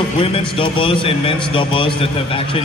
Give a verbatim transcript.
Women's doubles and men's doubles that have actually